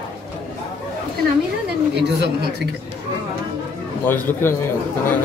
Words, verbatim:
You can namin na then we can. He doesn't want to get. I was looking at me.